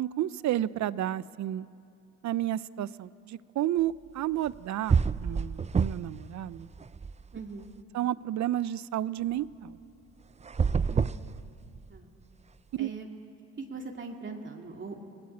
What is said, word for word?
um conselho para dar, assim, na minha situação, de como abordar com o meu namorado, Uhum. são a problemas de saúde mental. Tá. É, o que que você está enfrentando? Ou